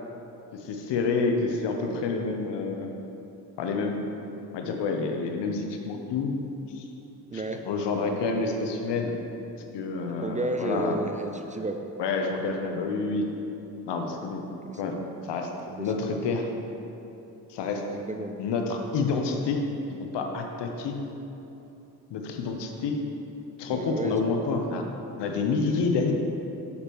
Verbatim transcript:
C'est serré et que c'est à peu près les mêmes, heu, enfin les mêmes, on va dire, ouais, les les mêmes équipements que nous, je Ouais. rejoindrais quand même l'espèce humaine parce que, Tu heu, t'engages voilà, et et tu tu y vas, quoi. ouais, je m'engage quand même, oui, oui, oui. Non, parce que bon, quand même, ça reste notre terre, ça reste Complètement. notre identité, il faut pas attaquer notre identité. Tu te rends compte, on a Ouais, au moins quoi? On a on a des milliers d'années.